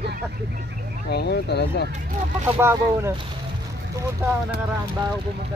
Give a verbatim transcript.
Oo, talaga. Napakababaw na. Pumunta ako nakaraan bago pumunta.